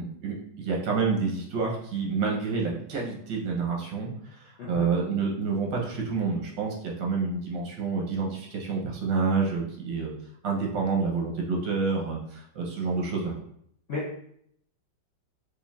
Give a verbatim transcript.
u il y a quand même des histoires qui, malgré la qualité de la narration, Mmh mh. heu, ne ne vont pas toucher tout le monde. Je pense qu'il y a quand même une dimension, heu, d'identification au personnage, heu, qui est, heu, indépendante de la volonté de l'auteur, heu heu, ce genre de choses-là. Mais